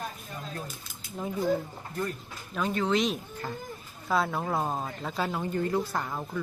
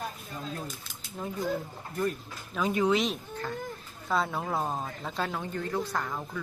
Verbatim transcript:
น้องยุ้ยน้องยุ้ยยุ้ยน้องยุ้ยค่ะก็น้องหลอดแล้วก็น้องยุ้ยลูกสาวคุณ